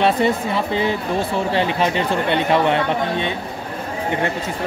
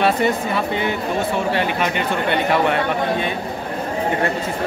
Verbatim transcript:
Classes यहाँ पे दो सौ रुपया लिखा, डेढ़ सौ रुपया लिखा हुआ है। बाकी ये दिख रहा है कुछ इस तरह